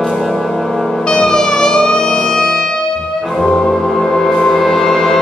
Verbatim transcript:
(no speech)